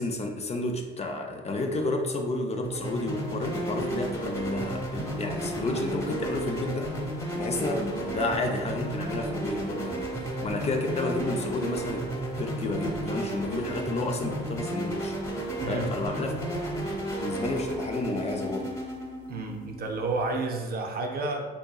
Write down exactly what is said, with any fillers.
السان الساندوتش بتاع أنا كده كده جرّبت Subway وجرّبت سعودي والحوارات الحوارات اللي هي بتبقى ال يعني الساندوتش أنت ممكن تعمله في البيت ده، باحس إن ده عادي حاجة ممكن أعملها في البيت، ما أنا كده كده باجيب من سعودي مثلًا تركي باجيب لانشون باجيب الحاجات اللي هو أصلًا بيحطها في الساندوتش فاهم، فأنا باعملها في بالنسبة لي مش هتبقى حاجة مميزة برضه. إمم، أنت اللي هو عايز حاجة